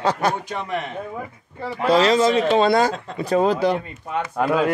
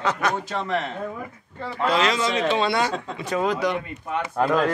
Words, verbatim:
Escúchame. Todo bien, papi, ¿cómo andás? Mucho gusto. Oye, mi parce.